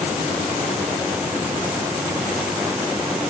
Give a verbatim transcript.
(no speech)